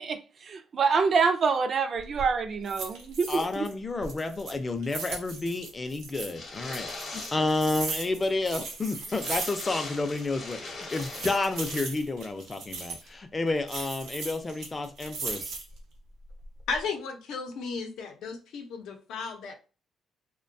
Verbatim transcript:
But I'm down for whatever. You already know. Autumn, you're a rebel and you'll never ever be any good. All right. Um, anybody else? That's a song nobody knows what. If Don was here, he'd know what I was talking about. Anyway, um, anybody else have any thoughts? Empress. I think what kills me is that those people defiled that